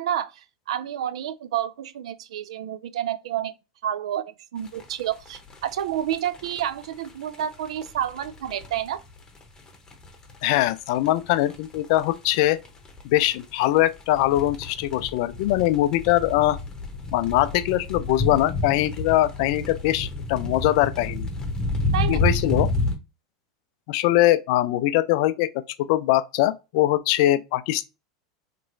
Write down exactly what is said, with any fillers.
না আমি অনেক গল্প শুনেছি যে মুভিটা নাকি অনেক ভালো, অনেক সুন্দর ছিল। আচ্ছা মুভিটা কি আমি যদি ভুল না করি সালমান খানের, তাই না? হ্যাঁ, সালমান খানের, কিন্তু এটা হচ্ছে বেশ ভালো একটা আলোড়ন সৃষ্টি করছিল আর কি। মানে এই মুভিটার না দেখলে আসলে বুঝবা না কাহিনীটা। কাহিনীটা বেশ একটা মজাদার কাহিনী। তাই কি নাকি? হয়েছিল আসলে, মুভিটাতে হয় কি, একটা ছোট বাচ্চা, ও হচ্ছে পাকিস্তান